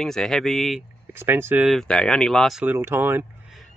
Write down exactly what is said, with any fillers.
Things are heavy, expensive, they only last a little time.